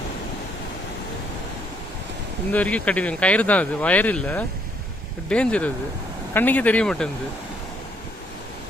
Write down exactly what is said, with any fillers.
இந்த வரைக்கும் கட்டிருக்கேன். கயிறு தான் அது, வயர் இல்லை. டேஞ்சர் அது, கண்ணுக்கே தெரிய மாட்டேங்குது.